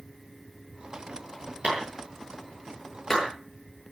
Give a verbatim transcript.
(no speech)